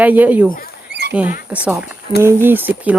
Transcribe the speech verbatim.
ได้เยอะอยู่นี่กระสอบนี้ยี่สิบกิโล